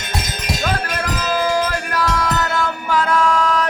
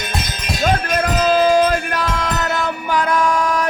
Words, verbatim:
महाराज